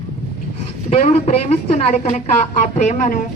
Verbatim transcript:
దేవుడు ప్రేమిస్తున్నాడు కనుక ఆ ప్రేమను